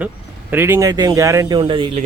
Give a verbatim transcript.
Reading అయితే ఏం guarantee ఉండదు.